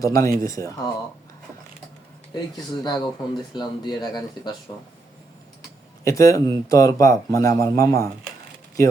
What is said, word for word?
তোর না নিয়ে দিছে হ্যাঁ এই কিছুদিন আগে ফোন দিছিলাম দিয়ে টাকা নিছি পাঁচশো। এতে তোর বাপ মানে আমার মামা